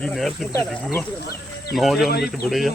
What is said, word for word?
ਨਹਿਰ ਤੇ ਨੌਜਵਾਨ ਵਿੱਚ ਬੜੇ ਆ